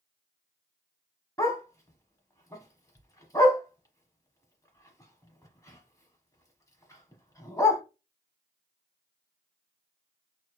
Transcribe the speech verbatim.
(no speech)